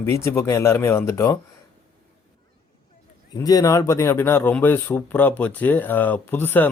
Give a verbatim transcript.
Beach பக்கம் எல்லாருமே வந்துட்டோம். இன்றைய நாள் பார்த்திங்க அப்படின்னா ரொம்ப சூப்பராக போச்சு. புதுசாக